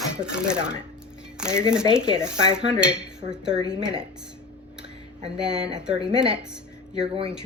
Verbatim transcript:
Put the lid on it. Now you're gonna bake it at five hundred for thirty minutes. And then at thirty minutes, you're going to